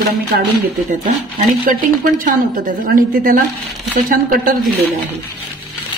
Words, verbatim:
थोडा मी काढून घेते त्याचा. आणि कटिंग पण छान होतं त्याचं, कारण इथे त्याला असं छान कटर दिलेलं आहे.